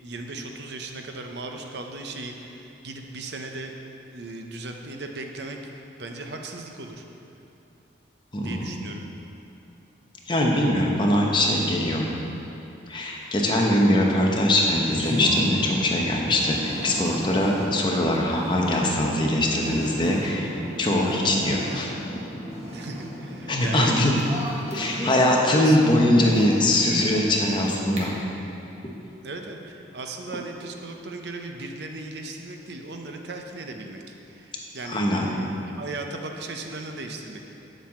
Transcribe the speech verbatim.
yirmi beş otuz yaşına kadar maruz kaldığın şeyi gidip bir senede e, düzeltmeyi de beklemek bence haksızlık olur hmm. diye düşünüyorum. Yani bilmiyorum, bana şey geliyor. Geçen gün bir röportaj izlemiştim ve çok şey gelmişti. Psikologlara soruyorlar hangi hastanızı iyileştirdiniz diye. Çoğu hiç diyor. Hayatın boyunca bir süreç yani aslında. Evet, aslında hani psikologların görevi birilerini iyileştirmek değil, onları telkin edebilmek. Yani aynen. Hayata bakış açılarını değiştirmek.